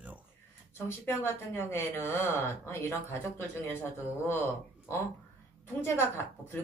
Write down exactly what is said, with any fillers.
정신병 같은 경우에는 어, 이런 가족들 중에서도 어, 통제가 가, 불